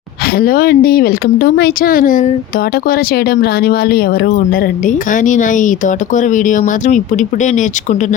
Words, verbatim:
Hello అండి, welcome to my channel. తోటకూర చేయడం రాని వాళ్ళు ఎవరు ఉండరండి. కానీ నా ఈ తోటకూర వీడియో మాత్రం ఇప్పుడిప్పుడే నేర్చుకుంటున్నా